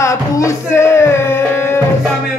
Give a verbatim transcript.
Puse